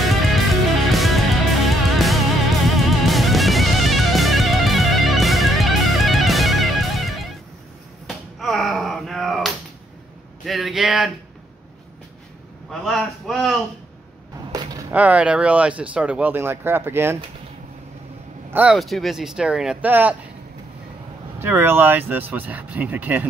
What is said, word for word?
Oh no! Did it again. My last weld. Alright, I realized it started welding like crap again. I was too busy staring at that to realize this was happening again.